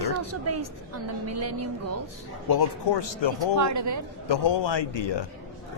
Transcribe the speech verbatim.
It's also based on the Millennium Goals. Well, of course, the it's whole part of it. The whole idea